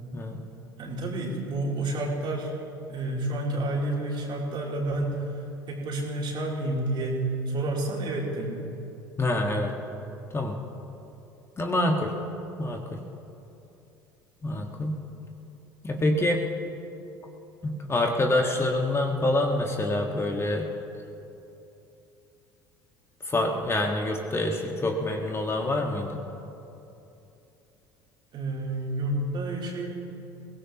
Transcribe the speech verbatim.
Hı. Yani, tabii bu o şartlar, eee, şu anki aile evindeki şartlarla ben tek başıma yaşar mıyım diye sorarsan evet derim. Ha, evet. Tamam. Ha, makul. Makul. Makul. E peki arkadaşlarından falan mesela böyle fa- yani yurtta yaşayıp çok memnun olan var mıydı? Eee, yurtta yaşayıp